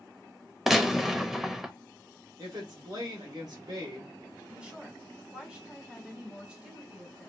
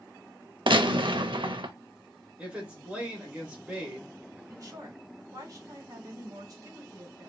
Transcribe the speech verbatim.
If it's Blaine against Babe... Sure. Why should I have any more to do with the affair?